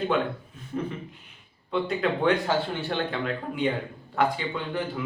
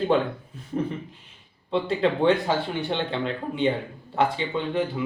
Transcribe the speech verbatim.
কি বলেন? প্রত্যেকটা বইয়ের সাজেশন ইনশাআল্লাহ আমরা এখন নিয়ে আসবো। আজকে পর্যন্ত ধন্যবাদ।